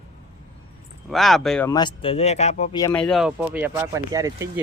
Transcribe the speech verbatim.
વાહ ભાઈ મસ્ત જો એક આ પોપિયામાં જો પોપિયા પાકવાની તૈયારી થઈ ગઈ